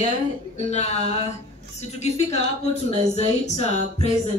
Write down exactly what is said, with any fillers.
Na si tukifika hapo tunaweza ita present